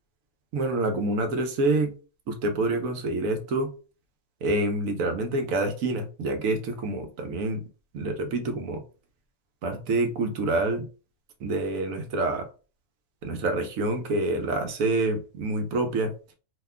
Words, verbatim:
Bueno, en la Comuna trece usted podría conseguir esto en, literalmente en cada esquina, ya que esto es como también, le repito, como parte cultural de nuestra, de nuestra región que la hace muy propia.